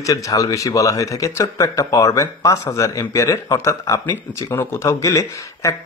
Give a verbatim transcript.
মরিচের ঝাল বেশি বলা হয়ে থাকে। ছোট্ট একটা পাওয়ার ব্যাংক, পাঁচ হাজার এম্পিয়ারের, অর্থাৎ আপনি যে কোনো কোথাও গেলে এক